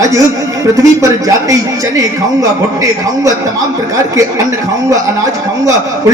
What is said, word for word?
आज पृथ्वी पर जाते ही चने खाऊंगा, भुट्टे खाऊंगा, तमाम प्रकार के अन्न खाऊंगा, अनाज खाऊंगा।